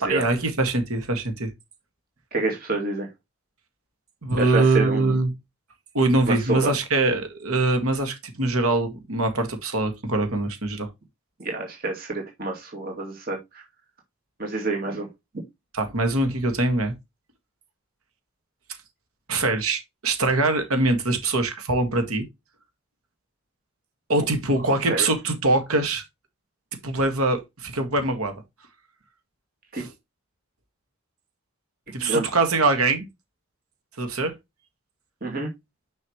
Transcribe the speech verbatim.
Pá, yeah, aqui faz sentido, faz sentido. O que é que as pessoas dizem? Acho que vai ser um, Uh, Ui, não uma vi, mas surra. acho que é. Uh, mas acho que, tipo, no geral, a maior parte da pessoa concorda connosco, no geral. Yeah, acho que é, seria tipo uma surra, mas, a sério. Mas diz aí mais um. Tá, mais um aqui que eu tenho é. Preferes estragar a mente das pessoas que falam para ti? Ou, tipo, qualquer Ok. pessoa que tu tocas, tipo, leva. Fica bem magoada. Tipo, Tipo, se tu tocas em alguém, estás a perceber? uhum.